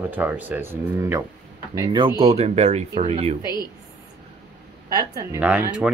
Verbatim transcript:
Avatar says no. My no golden berry for you. Face. That's a new one. nine twenty